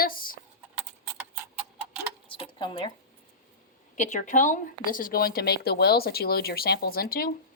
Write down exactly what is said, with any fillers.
this. Let's get the comb there. Get your comb. This is going to make the wells that you load your samples into.